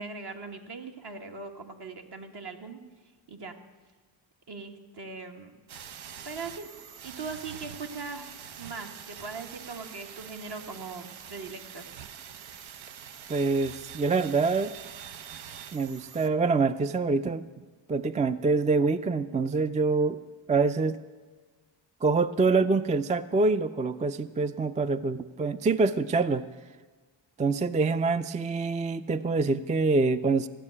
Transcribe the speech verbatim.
de agregarlo a mi playlist, agrego como que directamente el álbum y ya. Este, pero así. ¿Y tú así que escuchas más? Que puedas decir como que es tu género como predilecto. Pues yo la verdad me gusta, bueno, mi artista favorito prácticamente es The Weeknd, entonces yo a veces cojo todo el álbum que él sacó y lo coloco así pues como para, pues, sí, para escucharlo. Entonces de ese man sí te puedo decir que cuando